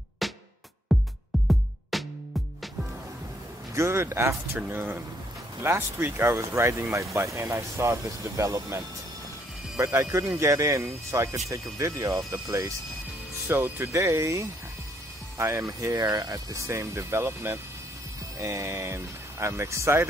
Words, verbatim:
Good afternoon. Last week I was riding my bike and I saw this development, but I couldn't get in so I could take a video of the place. So today I am here at the same development and I'm excited